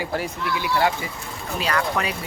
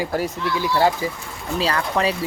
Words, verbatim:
પરિસ્થિતિ કેટલી ખરાબ છે. એમની આંખ પણ એક